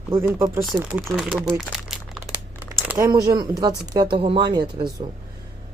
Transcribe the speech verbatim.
бо він попросив кутю зробити. Та й, може, двадцять п'ятого мамі відвезу.